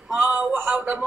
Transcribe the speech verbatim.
ها waxa